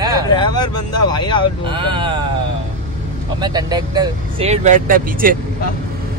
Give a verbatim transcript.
Driver बंदा भाई। और मैं कंडक्टर, सीट बैठता है पीछे।